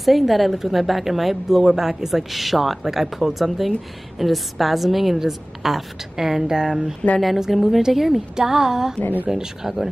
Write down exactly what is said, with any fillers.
Saying that I lift with my back, and my lower back is like shot, like I pulled something and it is spasming and it is effed. And um, now Nanu's gonna move in and take care of me. Duh. Nanu's going to Chicago.